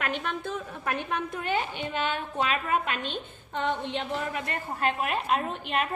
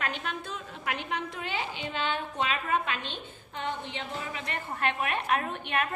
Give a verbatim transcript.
পানী পাম্পটো পানী পাম্পটোৰে কুঁৱাৰ পৰা পানী উলিয়াবৰ বাবে সহায় কৰে আৰু ইয়াৰ